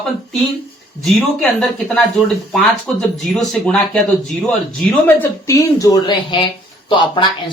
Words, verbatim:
अपन तीन जीरो के अंदर कितना जोड़, पांच को जब जीरो से गुणा किया तो जीरो, और जीरो में जब तीन जोड़ रहे हैं तो अपना